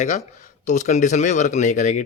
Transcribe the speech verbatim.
तो उस कंडीशन में वर्क नहीं करेगी।